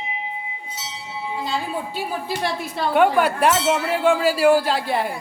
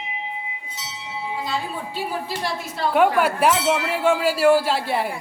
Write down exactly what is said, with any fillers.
અને આવી મોટી મોટી પ્રતિષ્ઠાઓ બધા ગોમડે ગોમડે દેવો જાગ્યા હે.